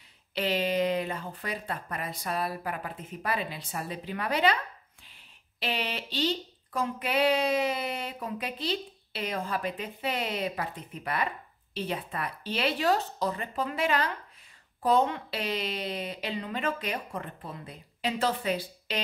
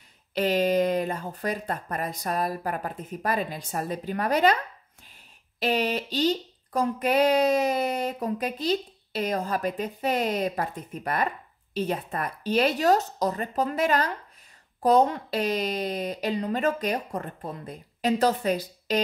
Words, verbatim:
eh, las ofertas para, el sal, para participar en el sal de primavera eh, y con qué, con qué kit eh, os apetece participar y ya está. Y ellos os responderán con eh, el número que os corresponde. Entonces, eh,